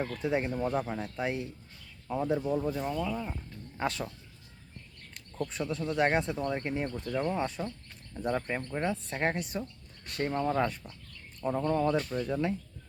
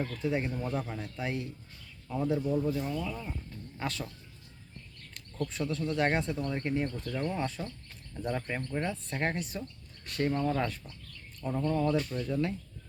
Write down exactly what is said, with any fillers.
ঘুরতে যায় কিন্তু মজা পায় না, তাই আমাদের বলবো যে মামা আসো, খুব সুন্দর সুন্দর জায়গা আছে, তোমাদেরকে নিয়ে ঘুরতে যাবো, আসো। যারা প্রেম করে শেখা খাইছো সেই মামারা আসবা, অন্য কোনো আমাদের প্রয়োজন নেই।